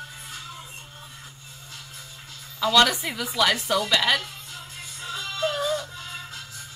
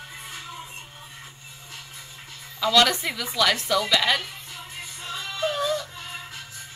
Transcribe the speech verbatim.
I want to see this live so bad.